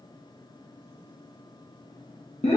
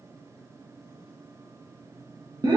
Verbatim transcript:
(no speech)